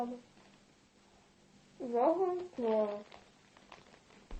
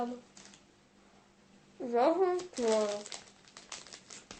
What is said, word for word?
Warum Quark?